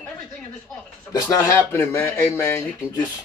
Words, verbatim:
Everything in this office is That's not happening, man. Hey, man, you can just